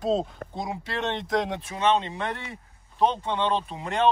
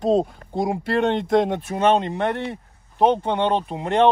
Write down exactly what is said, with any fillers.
по корумпираните национални медии, толкова народ умрял.